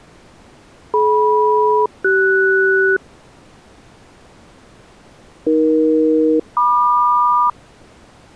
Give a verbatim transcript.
(no speech)